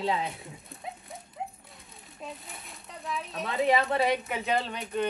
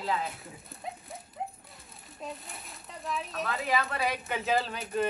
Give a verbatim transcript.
है। हमारे यहाँ पर एक कल्चरल में एक